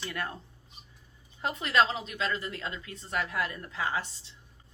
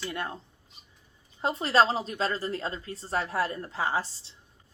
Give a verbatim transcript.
you know. Hopefully that one will do better than the other pieces I've had in the past.